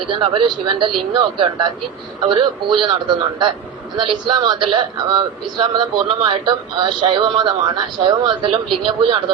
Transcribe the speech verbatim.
അവര് ശിവന്റെ ലിംഗം ഒക്കെ ഉണ്ടാക്കി അവര് പൂജ നടത്തുന്നുണ്ട്. എന്നാൽ ഇസ്ലാം മതത്തില് ഇസ്ലാം മതം പൂർണ്ണമായിട്ടും ശൈവമതമാണ്. ശൈവമതത്തിലും ലിംഗപൂജ നടത്തുന്നു.